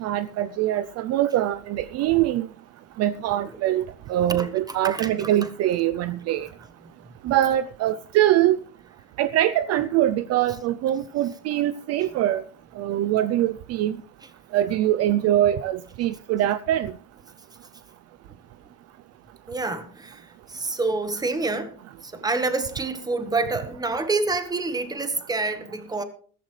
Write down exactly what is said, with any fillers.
had bhaji or samosa in the evening, my heart felt uh, will automatically say one plate. But uh, still, I try to control because uh, home food feels safer. Uh, what do you feel? Uh, do you enjoy uh, street food often? Yeah. So same here. So I love street food, but uh, nowadays I feel little scared because